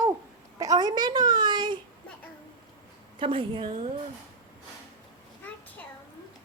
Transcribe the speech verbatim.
ไปเอาให้แม่หน่อยไม่เอาทำไมอ่ะ